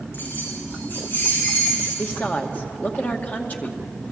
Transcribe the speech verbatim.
Besides, look at our country.